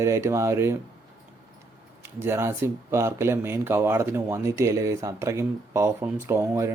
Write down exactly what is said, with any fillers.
ആയിട്ടും ആ ഒരു ജറാസിക് പാർക്കിലെ മെയിൻ കവാടത്തിന് വന്നിട്ടേ ഇല്ല ഗൈസ്. അത്രയ്ക്കും പവർഫുള്ളും സ്ട്രോങ്ങും ആയിട്ട്